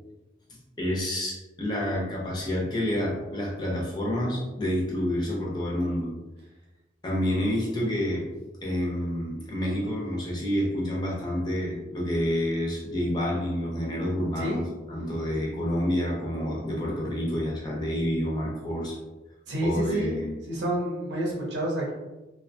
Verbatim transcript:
es la capacidad que le da las plataformas de distribuirse por todo el mundo. También he visto que en México, no sé si escuchan bastante lo que es J Balvin, los géneros Sí, urbanos, tanto de Colombia como de Puerto Rico, ya sea Davy o Mark Force, sí, o sí, sí, de... sí son muy escuchados aquí.